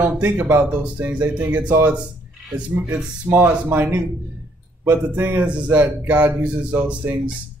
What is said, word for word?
don't think about those things. They think it's all it's it's it's small, it's minute. But the thing is, is that God uses those things